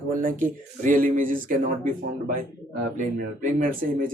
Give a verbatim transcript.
बोलना है कि real images can not be formed by plane mirror. Plane mirror से इमेज